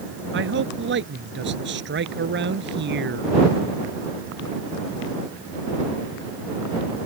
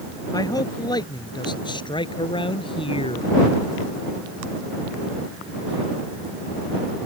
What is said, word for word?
I hope lightning doesn't strike around here.